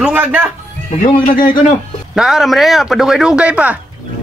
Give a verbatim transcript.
Lungag na. Maglungag na kayo ko no. Naara man na, padugay-dugay pa.